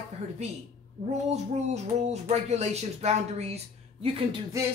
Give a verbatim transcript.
for her to be. Rules, rules, rules, regulations, boundaries. You can do this.